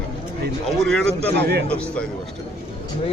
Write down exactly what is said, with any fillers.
ಅವ್ರು ಹೇಳಿದ್ದ ನಾವು ಮುಂದುವರಿಸ್ತಾ ಇದೀವಿ ಅಷ್ಟೇ.